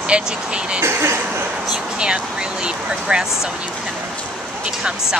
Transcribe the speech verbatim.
educated, you can't really progress, so you can become self